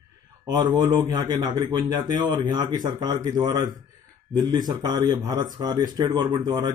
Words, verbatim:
और वो लोग यहाँ के नागरिक बन जाते हैं और यहाँ की सरकार के द्वारा, दिल्ली सरकार या भारत सरकार या स्टेट गवर्नमेंट द्वारा